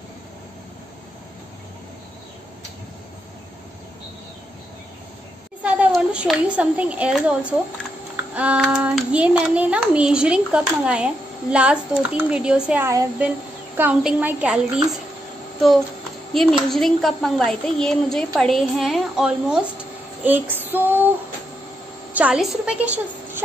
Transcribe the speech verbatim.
I want to show you something else also. uh, ये मैंने ना मेजरिंग कप मंगाए हैं। लास्ट दो तीन वीडियो से I have been counting my calories, तो ये मेजरिंग कप मंगवाए थे। ये मुझे पड़े हैं ऑलमोस्ट एक सौ चालीस रुपये के